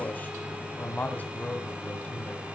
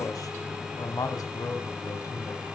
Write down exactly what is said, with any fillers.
A modest road was opened.